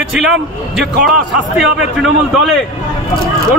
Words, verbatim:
ছিলাম যে কড়া শাস্তি হবে তৃণমূল দলে